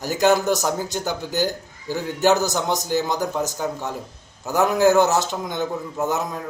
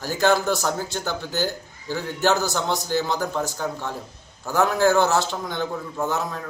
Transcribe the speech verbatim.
అధికారులతో సమీక్ష తప్పితే ఈరోజు విద్యార్థుల సమస్యలు ఏమాత్రం పరిష్కారం కాలేవు. ప్రధానంగా ఈరోజు రాష్ట్రంలో నెలకొన్న ప్రధానమైన